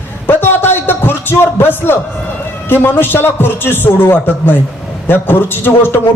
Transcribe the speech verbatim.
पण तो आता एकदा खुर्चीवर बसलं की मनुष्याला खुर्ची सोडू वाटत नाही. या खुर्चीची गोष्ट